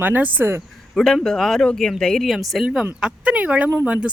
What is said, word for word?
மனசு, உடம்பு, ஆரோக்கியம், தைரியம், செல்வம், அத்தனை வளமும் வந்து